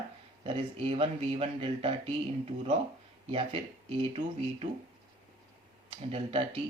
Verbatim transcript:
that is a one we one delta T into raw, या फिर ए to we to delta T